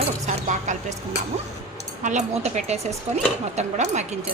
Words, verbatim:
ఒకసారి బాగా కలిపేసుకున్నాము. మళ్ళీ మూత పెట్టేసేసుకొని మొత్తం కూడా మగ్గించేసుకుందాం.